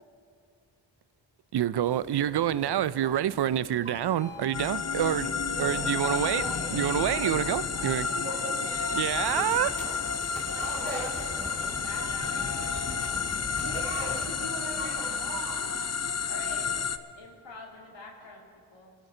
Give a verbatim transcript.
You're go you're going now if you're ready for it, and if you're down. Are you down? Or or do you want to wait? You want to wait? You want to go? You want to? Yeah.